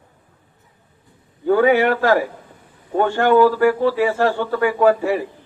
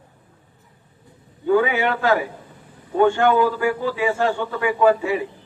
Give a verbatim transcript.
ಇವರೇ ಹೇಳ್ತಾರೆ ಕೋಶ ಓದಬೇಕು, ದೇಶ ಸುತ್ತಬೇಕು ಅಂತ ಹೇಳಿ.